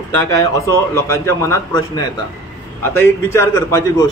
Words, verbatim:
काय असो लोकांच्या मनात प्रश्न येता। आता एक विचार करपाची गोष्ट